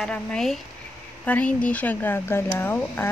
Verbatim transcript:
para may para hindi siya gagalaw at